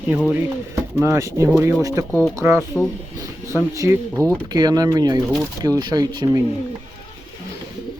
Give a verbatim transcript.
Снігурі. На Снігурі ось такого красу. Самці, голубки я на мене, і голубки лишаються мені.